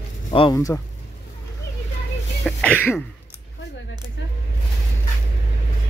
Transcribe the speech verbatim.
अँ हुन्छ